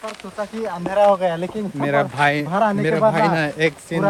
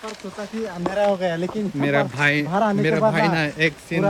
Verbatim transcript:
पर सोचा कि अंधेरा हो गया, लेकिन मेरा भाई मेरा भाई ना एक सीन